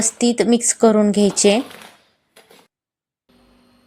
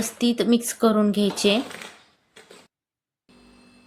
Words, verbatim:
व्यवस्थित मिक्स करून घ्यायचे।